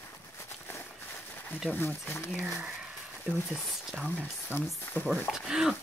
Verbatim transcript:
I don't know what's in here. It was a stone of some sort.